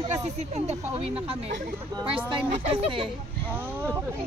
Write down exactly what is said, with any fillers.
Kasi sit and pauwi na kami. First time ni kasi. Oh, okay.